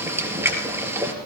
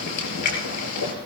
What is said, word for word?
(no speech)